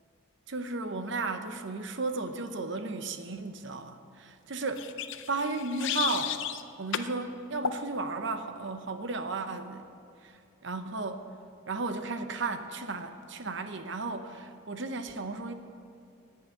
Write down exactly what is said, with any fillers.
就是我们俩就属于说走就走的旅行，你知道吧？就是八月一号，我们就说要不出去玩儿吧，好，呃，好无聊啊。然后，然后我就开始看去哪去哪里，然后我之前小红书